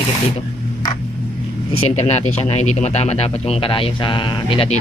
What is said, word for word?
dito. I-center natin siya na hindi tumatama dapat yung karayo sa dila-dila.